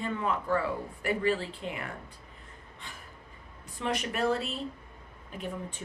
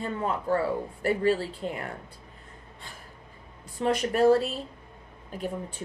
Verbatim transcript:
Hemlock Grove. They really can't. Smushability, I give them a two.